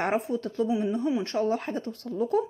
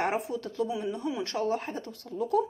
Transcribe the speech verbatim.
تعرفوا تطلبوا منهم وان شاء الله الحاجه توصل لكم.